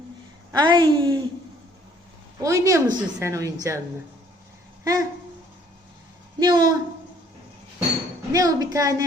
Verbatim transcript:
Ay. Oynuyor musun sen oyuncağınla? He? Ne o? Ne o bir tane?